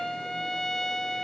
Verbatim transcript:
(no speech)